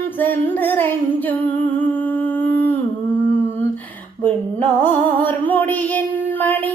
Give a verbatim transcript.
சென்றிரஞ்சும் விண்ணோர் முடியின் மணி